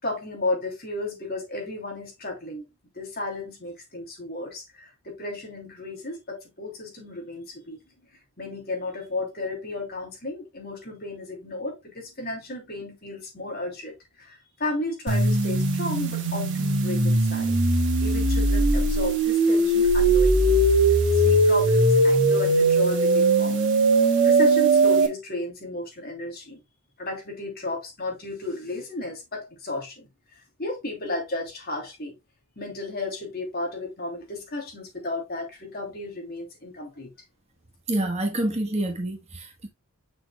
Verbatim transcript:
talking about their fears because everyone is struggling. This silence makes things worse. Depression increases, but support system remains weak. Many cannot afford therapy or counseling. Emotional pain is ignored because financial pain feels more urgent. Families try to stay strong but often break inside. Even children absorb this tension unknowingly. Sleep problems, anger, and withdrawal remain common. Recession slowly strains emotional energy. Productivity drops not due to laziness but exhaustion. Yet people are judged harshly. Mental health should be a part of economic discussions. Without that, recovery remains incomplete. Yeah, I completely agree.